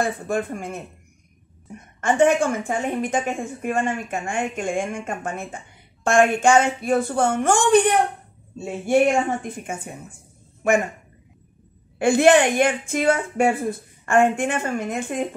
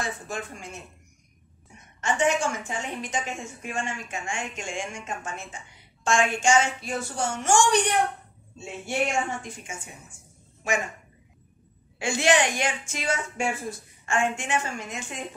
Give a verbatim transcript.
de fútbol femenil. Antes de comenzar, les invito a que se suscriban a mi canal y que le den en campanita para que cada vez que yo suba un nuevo video les lleguen las notificaciones. Bueno, el día de ayer Chivas versus Argentina femenil se disputó